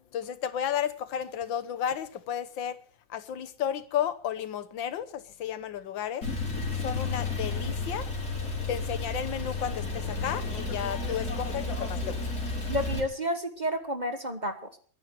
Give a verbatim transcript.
Entonces te voy a dar a escoger entre dos lugares, que puede ser Azul Histórico o Limosneros, así se llaman los lugares. Son una delicia. Te enseñaré el menú cuando estés acá y ya tú escoges lo que más te gusta. Lo que yo sí o sí quiero comer son tacos.